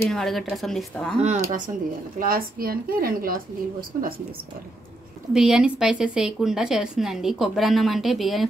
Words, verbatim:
దీన్ని వడగట్టి రసం తీస్తావా? రసం తీయాలి. గ్లాస్ బియ్యానికి రెండు గ్లాసులు నీళ్ళు పోసుకొని రసం తీసుకోవాలి. బిర్యానీ స్పైసెస్ వేయకుండా చేస్తుందండి. కొబ్బరి అన్నం అంటే బిర్యానీ